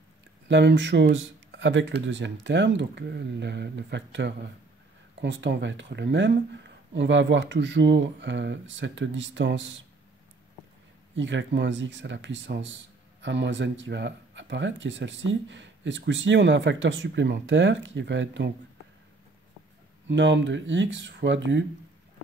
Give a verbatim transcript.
La même chose avec le deuxième terme, donc le, le, le facteur constant va être le même. On va avoir toujours euh, cette distance y moins x à la puissance un moins n qui va apparaître, qui est celle-ci. Et ce coup-ci, on a un facteur supplémentaire qui va être donc norme de x fois du